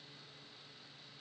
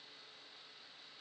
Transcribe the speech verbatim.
(no speech)